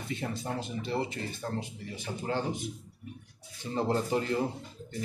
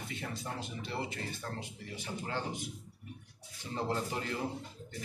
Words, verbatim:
Fijan, estamos entre ocho y estamos medio saturados. Es un laboratorio